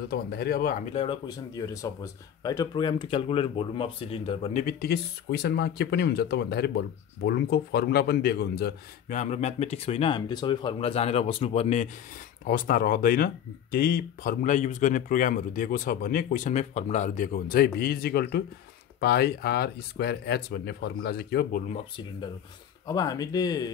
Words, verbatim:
त भन्दाखेरि अब हामीलाई एउटा क्वेशन दियो रे suppose right a programme to calculate volume of cylinder भन्ने बित्तिकै क्वेशनमा के पनि हुन्छ त भन्दाखेरि भोल्युमको फर्मुला पनि दिएको हुन्छ। यो हाम्रो म्याथमेटिक्स होइन, हामीले सबै फर्मुला जानेर बस्नुपर्ने अवस्था रहँदैन। केही फर्मुला युज गर्ने प्रोग्रामहरू दिएको छ भने क्वेशनमै फर्मुलाहरू दिएको हुन्छ है। v is equal to pi are square H भन्ने फर्मुला चाहिँ के हो, भोल्युम अफ सिलिन्डर हो। अब हामीले